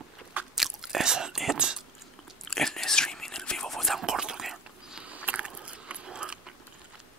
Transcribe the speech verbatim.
Es, es, el streaming, el vivo fue tan corto que